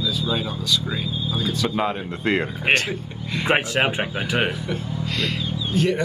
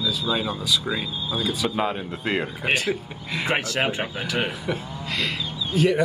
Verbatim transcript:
It's right on the screen. I think it's but not in the theater. Yeah. Great soundtrack though too. Yeah.